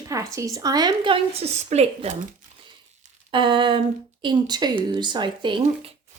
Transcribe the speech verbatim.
patties. I am going to split them um, in twos, I think.